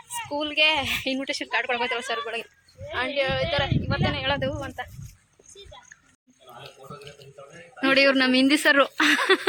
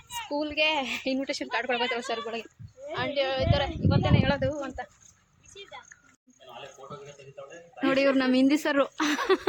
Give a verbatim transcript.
ಸ್ಕೂಲ್ಗೆ invitation card ಕೊಡ್ಬೋದಲ್ಲ ಸರ್ಗಳಿಗೆ ಹಂಗೆ ಹೇಳ್ತಾರೆ ಇವತ್ತೇನೆ ಹೇಳೋದು ಅಂತ ನೋಡಿ. ಇವ್ರು ನಮ್ಮ ಹಿಂದಿ ಸರು